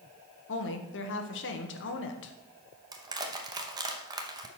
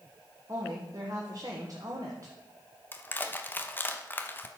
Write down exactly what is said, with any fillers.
only they're half ashamed to own it.